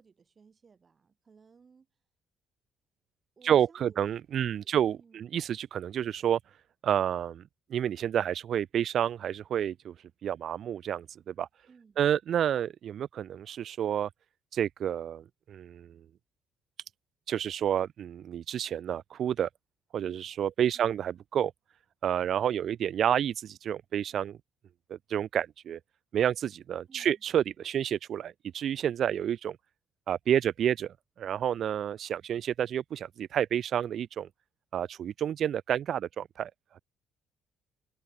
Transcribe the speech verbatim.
底的宣泄吧，可能我就可能，相信嗯，就嗯，嗯。意思就可能就是说，呃，因为你现在还是会悲伤，还是会就是比较麻木这样子，对吧？嗯。呃，那有没有可能是说这个，嗯，就是说，嗯，你之前呢，哭的，或者是说悲伤的还不够，呃，然后有一点压抑自己这种悲伤，嗯，的这种感觉，没让自己呢，确嗯。彻底地宣泄出来，以至于现在有一种，啊，憋着憋着，然后呢，想宣泄，但是又不想自己太悲伤的一种，啊，处于中间的尴尬的状态。